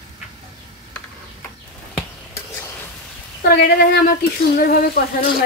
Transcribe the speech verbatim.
তরকারিটা দেখেন আমার কি সুন্দরভাবে কষানো হয়।